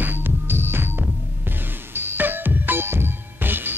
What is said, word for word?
(no speech)